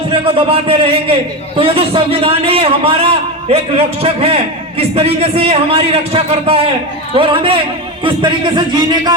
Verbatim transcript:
दूसरे को दबाते रहेंगे। तो ये जो संविधान है ये हमारा एक रक्षक है, किस तरीके से ये हमारी रक्षा करता है और हमें किस तरीके से जीने का